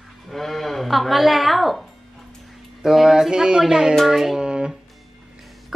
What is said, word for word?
ออกมาแล้วตัวที่หนึ่ง